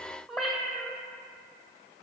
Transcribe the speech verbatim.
(no speech)